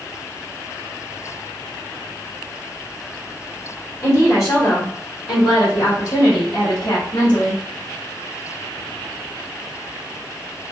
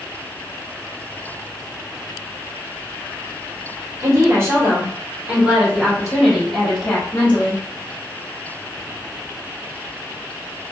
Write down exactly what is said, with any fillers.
Indeed, I shall go. And glad of the opportunity, added Cat mentally.